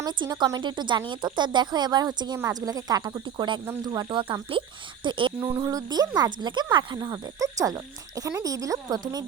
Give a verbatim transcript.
আমি চিনো কমেন্টে একটু জানিয়ে তো। তো দেখো এবার হচ্ছে গিয়ে মাছগুলোকে কাটাকুটি করে একদম ধোয়া টোয়া কমপ্লিট। তো এই নুন হলুদ দিয়ে মাছগুলোকে মাখানো হবে। তো চলো এখানে দিয়ে দিল প্রথমে